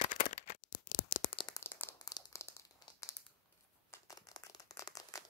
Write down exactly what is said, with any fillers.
(no speech)